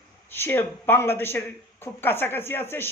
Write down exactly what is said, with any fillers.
সে বাংলাদেশের খুব কাছাকাছি আছে।